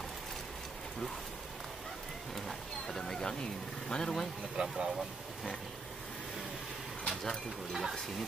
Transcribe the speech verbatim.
Duh, pada megangin. Mana rumahnya? Ini pelan-pelan. Manjah tuh kalau dia kesini